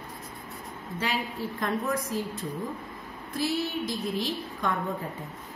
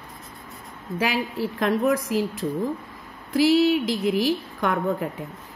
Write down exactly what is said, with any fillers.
then it converts into three degree carbocation.